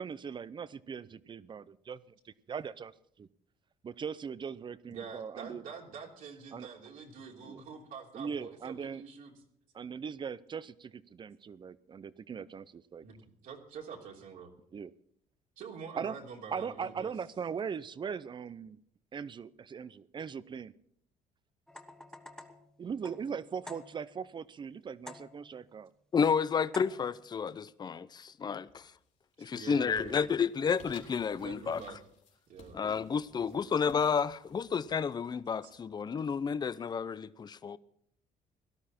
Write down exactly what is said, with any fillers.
gonna say like not see P S G play bad, just mistake. They had their chances too, but Chelsea were just very clean. Yeah, that, and that that changing and, time, they may do it, go go past that. Yeah, ball. And then and then these guys, Chelsea took it to them too, like, and they're taking their chances, like. Just are pressing well. Yeah. So we want I don't, I don't, I, I don't understand where is where is um Enzo, I say Enzo, Enzo playing. It looks like it's like four four, like four four two. It looks like now second striker. No, it's like three five two at this point. Like if you see yeah, Neto, Neto they play, Neto they play like wing back. Yeah. And Gusto, Gusto never, Gusto is kind of a wing back too, but Nuno Mendes never really pushed for.